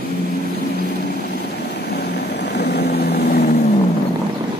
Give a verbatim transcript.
(no speech)